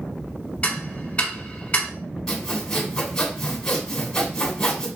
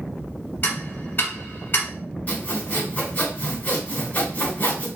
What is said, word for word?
(no speech)